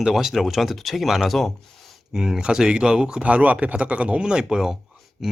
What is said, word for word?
한다고 하시더라고요. 저한테 또 책이 많아서 음, 가서 얘기도 하고 그 바로 앞에 바닷가가 너무나 이뻐요.